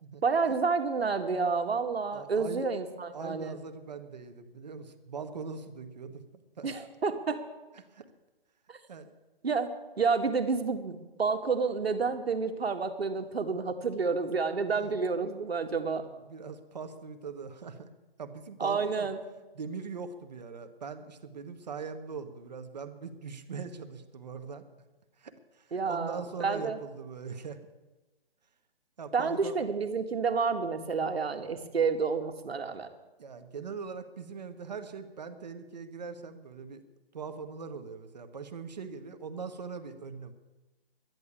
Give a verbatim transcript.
Bayağı güzel günlerdi ya valla. A- Özlüyor Aynı, insan aynı yani. azarı ben de yedim biliyor musun? Balkona su döküyordum. Yani, Ya ya bir de biz bu balkonun neden demir parmaklarının tadını hatırlıyoruz ya. Neden biliyoruz bunu acaba? biraz paslı bir tadı. Ya bizim balkonda Aynen. demir yoktu bir ara. Ben işte benim sayemde oldu biraz. Ben bir düşmeye çalıştım orada. Ondan Ya sonra ben de yapıldı böyle. Ya ben balkon, düşmedim. Bizimkinde vardı mesela yani eski evde olmasına rağmen. ya genel olarak bizim evde her şey, ben tehlikeye girersem böyle bir tuhaf anılar oluyor mesela. Başıma bir şey geliyor. Ondan sonra bir önlem.